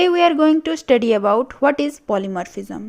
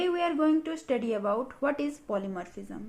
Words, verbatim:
Today we are going to study about what is polymorphism.